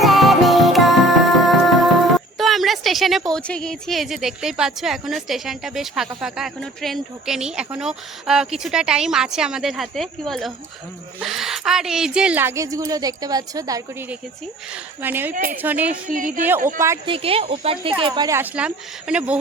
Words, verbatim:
তো আমরা স্টেশনে পৌঁছে গিয়েছি, এই যে দেখতেই পাচ্ছ এখনও স্টেশনটা বেশ ফাঁকা ফাঁকা, এখনও ট্রেন ঢোকেনি, এখনও কিছুটা টাইম আছে আমাদের হাতে, কি বলো? আর এই যে লাগেজগুলো দেখতে পাচ্ছ দাঁড় করিয়ে রেখেছি, মানে ওই পেছনে সিঁড়ি দিয়ে ওপার থেকে ওপার থেকে এপারে আসলাম, মানে বহু